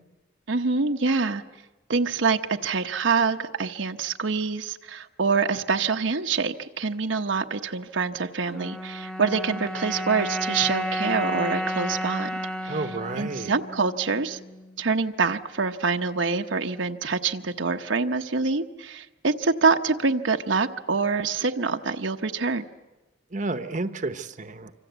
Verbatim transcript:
Mm-hmm, yeah. Things like a tight hug, a hand squeeze, or a special handshake can mean a lot between friends or family, where they can replace words to show care or a close bond. Oh, In some right. cultures, turning back for a final wave or even touching the door frame as you leave, it's a thought to bring good luck or signal that you'll return. Oh, interesting.